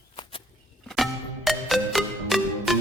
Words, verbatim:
(no speech)